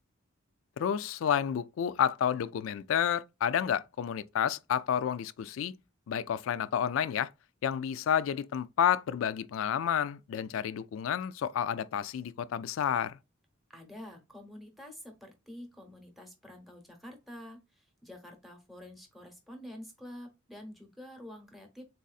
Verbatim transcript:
Terus selain buku atau dokumenter, ada nggak komunitas atau ruang diskusi, baik offline atau online ya, yang bisa jadi tempat berbagi pengalaman dan cari dukungan soal adaptasi di kota besar? Ada komunitas seperti Komunitas Perantau Jakarta, Jakarta Foreign Correspondence Club, dan juga Ruang Kreatif